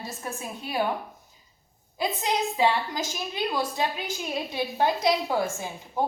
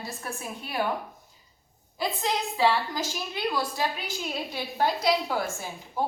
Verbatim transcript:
discussing here. It says that machinery was depreciated by ten percent.